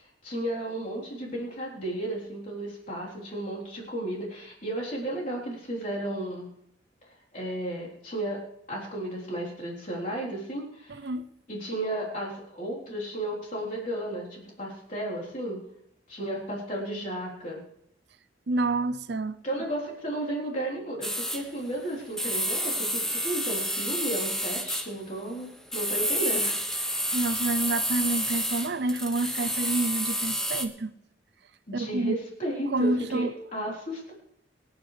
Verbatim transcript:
Tinha um monte de brincadeira, assim, pelo espaço, tinha um monte de comida. E eu achei bem legal que eles fizeram. É, tinha as comidas mais tradicionais, assim, Uhum. e tinha as outras, tinha a opção vegana, tipo pastel, assim. Tinha pastel de jaca. Nossa. Que é um negócio que você não vê em lugar nenhum. Eu fiquei assim, meu Deus, que interessante. Que, que isso é um filme, é um teste, então não tô entendendo. Nossa, mas não dá pra nem performar, né? Foi uma festa junina de respeito. Eu, De como, respeito, eu como sou fiquei assustada.